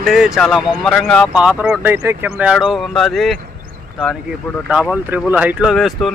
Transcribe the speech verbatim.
చాలా ముమ్మరంగా పాత రోడ్డు అయితే కింద ఏడో ఉన్నది. దానికి ఇప్పుడు డబల్ త్రిబుల్ హైట్లో వేస్తూ